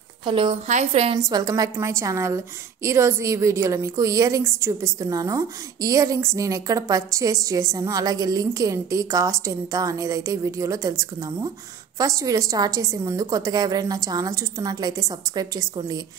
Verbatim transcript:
Hello hi friends, welcome back to my channel. ఈరోజు ఈ వీడియోలో మీకు ఇయర్ రింగ్స్ చూపిస్తున్నాను. ఇయర్ రింగ్స్ నేను ఎక్కడ పర్చేస్ చేశాను, అలాగే లింక్ ఏంటి, కాస్ట్ ఎంత అనేది అయితే ఈ వీడియోలో తెలుసుకుందాము. ఫస్ట్ వీడియో స్టార్ట్ చేసే ముందు కొత్తగా ఎవరైనా నా ఛానల్ చూస్తున్నట్లయితే సబ్స్క్రైబ్ చేసుకోండి.